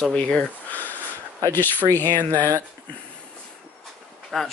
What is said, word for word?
over here. I just freehand that.